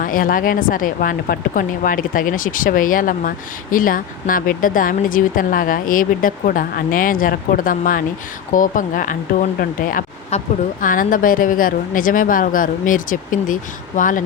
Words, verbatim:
ఎలాగైనా సరే వాడిని పట్టుకొని వాడికి తగిన శిక్ష వేయాలమ్మా. ఇలా నా బిడ్డ దామిని జీవితంలాగా ఏ బిడ్డకు కూడా అన్యాయం జరగకూడదమ్మా అని కోపంగా అంటూ ఉంటుంటే అప్పుడు ఆనంద భైరవి గారు, నిజమే బావగారు, మీరు చెప్పింది వాళ్ళని